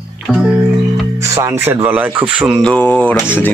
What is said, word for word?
Sunset বলা হয়, খুব সুন্দর আছে।